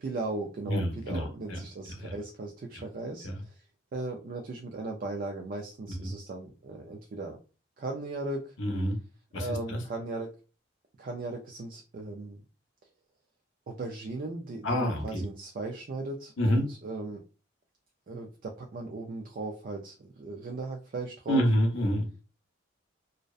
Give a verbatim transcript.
Pilau, genau, Ja, Pilau genau, nennt ja, sich ja, das, ja, Reis, quasi türkischer Reis. ja. Äh, natürlich mit einer Beilage. Meistens ist es Mhm. dann äh, entweder Karnıyarık. Mhm. Was ist Ähm, das? Karnıyarık, Karnıyarık sind ähm, Auberginen, die, die man Ah, quasi okay. in zwei schneidet Mhm. und ähm, äh, da packt man oben drauf halt äh, Rinderhackfleisch drauf. Mhm, mhm.